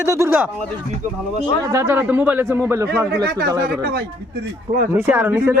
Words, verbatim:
তো দুর্গা বাংলাদেশ ভিডিও ভালোবাসা যারা যারা তো মোবাইল আছে মোবাইলে ফ্ল্যাশ গুলো একটু জ্বালায় করেন নিচে আর নিচে